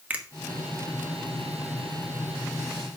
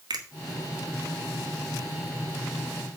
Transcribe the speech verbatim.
(no speech)